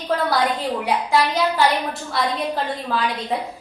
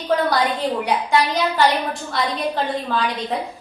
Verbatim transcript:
குளம் அருகே உள்ள தனியார் கலை மற்றும் அறிவியல் கல்லூரி மாணவிகள்